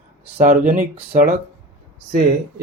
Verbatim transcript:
सार्वजनिक सड़क से